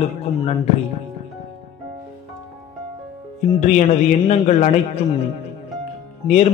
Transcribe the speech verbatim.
அனைவருக்கும் நன்றி. இன்று எனது எண்ணங்கள் அனைத்தும் நேர்மை